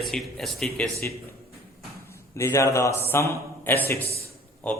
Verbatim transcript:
acid, acetic acid. These are the some acids of